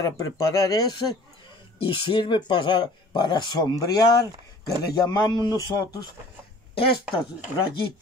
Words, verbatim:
para preparar ese y sirve para, para sombrear, que le llamamos nosotros estas rayitas.